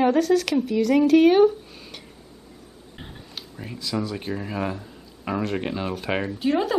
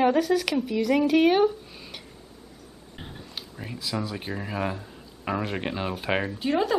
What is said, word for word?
I know this is confusing to you. Right, sounds like your uh, arms are getting a little tired. Do you know what the